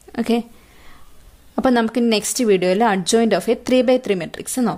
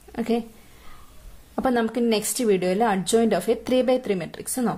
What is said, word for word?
Okay, അപ്പം നമുക്ക് next വീഡിയോയിൽ adjoint of A three by three matrix നോക്കാം.